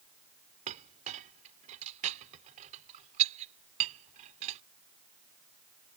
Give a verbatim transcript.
(no speech)